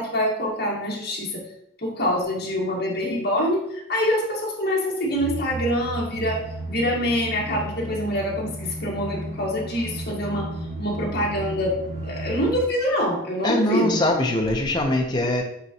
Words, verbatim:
vai colocar na justiça por causa de uma bebê reborn, aí as pessoas começam a seguir no Instagram, vira, vira meme, acaba que depois a mulher vai conseguir se promover por causa disso, fazer uma, uma propaganda. Eu não duvido não, eu não é, duvido. Não, sabe, Júlia, justamente é